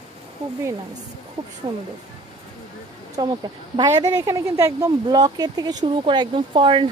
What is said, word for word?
খুবই নাইস, খুব সুন্দর, চমৎকার। ভাইয়াদের এখানে কিন্তু একদম ব্লকের থেকে শুরু করে একদম ফরেন